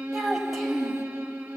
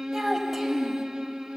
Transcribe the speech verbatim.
Your turn.